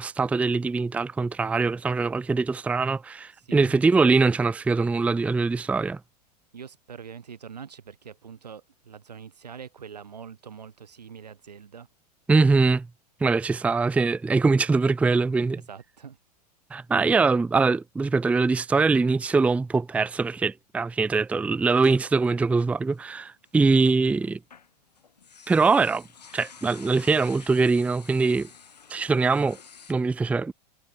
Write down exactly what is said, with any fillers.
statue delle divinità al contrario, che stanno facendo qualche rito strano. Sì, Nell'effettivo lì non ci hanno spiegato nulla di- a livello di storia. io spero ovviamente di tornarci perché appunto la zona iniziale è quella molto molto simile a Zelda. Mhm. Vabbè, ci sta, alla fine hai cominciato per quello, quindi. Esatto. Ah, io, allora, ripeto, a livello di storia all'inizio l'ho un po' perso perché, alla fine, ti ho detto, l'avevo iniziato come gioco svago. E- Però era, cioè, all- alla fine era molto carino, quindi se ci torniamo non mi dispiacerebbe.